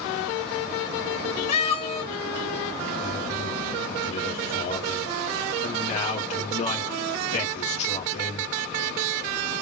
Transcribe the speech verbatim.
Feel it falling, and now tonight's deck is dropping.